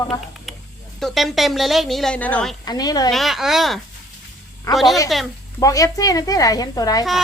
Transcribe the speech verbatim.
ตุเต็มเต็มเลยเลขนี้เลยนะน้อยอันนี้เลยนะเออตัวนี้เต็มบอกเอฟซีนะที่ไหนเห็นตัวใด